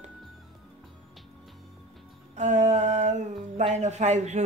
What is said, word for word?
Uh, bijna vijf